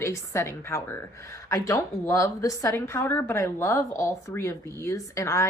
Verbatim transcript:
a setting powder. I don't love the setting powder, but I love all three of these, and I